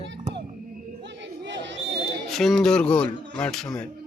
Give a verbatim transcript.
সুন্দর গোল মারসুমের।